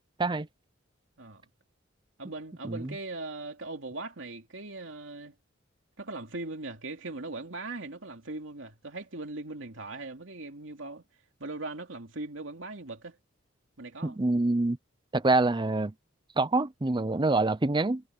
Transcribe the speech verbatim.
khá hay. Ờ. Ở bên ở bên Ừ. cái ờ, cái Overwatch này, cái ờ, nó có làm phim không nhỉ, kiểu khi mà nó quảng bá thì nó có làm phim không nhỉ? Tôi thấy trên bên Liên minh huyền thoại hay là mấy cái game như Val- Valorant nó có làm phim để quảng bá nhân vật á, bên này có không? Ừ. Thật ra là có, nhưng mà nó gọi là phim ngắn.